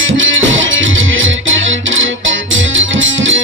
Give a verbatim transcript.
(no speech)